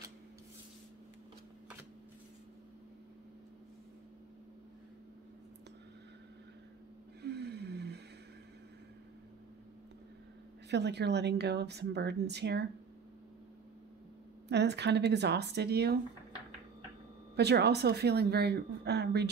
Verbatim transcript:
I feel like you're letting go of some burdens here. And it's kind of exhausted you. But you're also feeling very uh, rejuvenated.